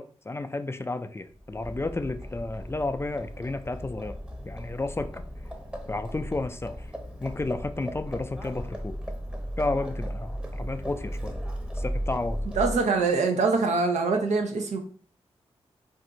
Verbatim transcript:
انا ما احبش القعده فيها. العربيات اللي لا العربيه الكابينه بتاعتها صغيره، يعني راسك على طول فوقها السقف، ممكن لو خدت مطب راسك تخبط لفوق. في عربيات بتبقى عربيات واطيه شويه، السقف بتاعها واطي. انت قصدك على انت قصدك على العربيات اللي هي مش اس يو؟